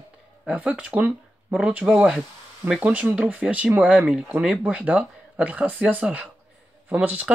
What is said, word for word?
عفاك تكون من رتبة واحد وما يكونش مضروب فيها شي معامل، يكون هي بوحدها هاد الخاصية صالحة، فما